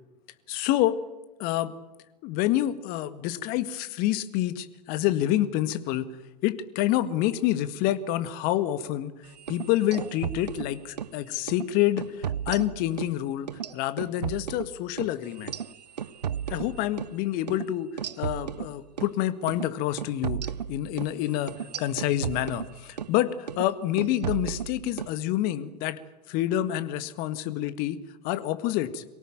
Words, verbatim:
So, uh, when you uh, describe free speech as a living principle, it kind of makes me reflect on how often people will treat it like a sacred, unchanging rule rather than just a social agreement. I hope I'm being able to uh, uh, put my point across to you in in a, in a concise manner. But uh, maybe the mistake is assuming that freedom and responsibility are opposites.